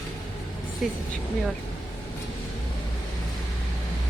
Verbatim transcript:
Sesi çıkmıyor.